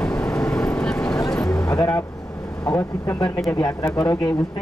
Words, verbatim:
अगर आप अगस्त सितंबर में जब यात्रा करोगे उससे